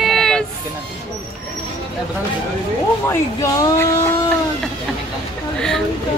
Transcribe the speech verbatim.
Oh my God!